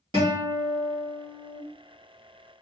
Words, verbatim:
(no speech)